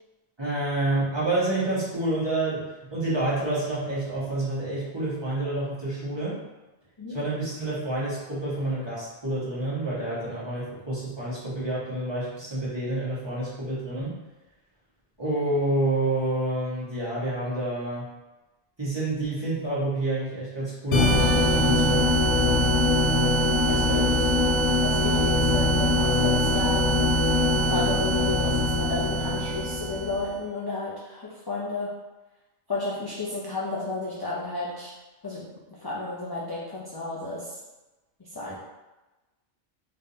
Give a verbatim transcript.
Ähm, aber das ist eigentlich ganz cool und da und die Leute da sind auch echt offen. Also, ich hatte echt coole Freunde dort auch auf der Schule. Ich war Mhm. dann 'n bisschen in der Freundesgruppe von meinem Gastbruder drinnen, weil der hat dann auch eine große Freundesgruppe gehabt und dann war ich 'n bisschen bei denen in der Freundesgruppe drinnen. Und ja, wir haben da die sind die finden Europäer eigentlich echt ganz cool. Was war das? Das Wichtigste beim Auslandsjahr war doch wirklich, dass dass man da den Anschluss zu den Leuten und halt halt Freunde Freundschaften schließen kann, dass man sich dann halt also, vor allem, wenn man so weit weg von zu Hause ist, nicht so ein